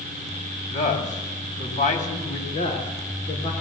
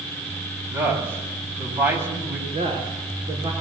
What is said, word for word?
Thus, the vices which... Thus, the